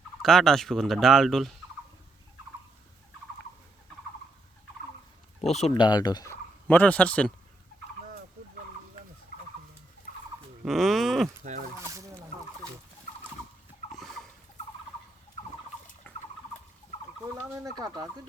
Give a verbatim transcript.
কাঠ আসবে কোনটা? ডাল ডোল, প্রচুর ডাল ডোল। মোটর ছাড়ছেন? হুম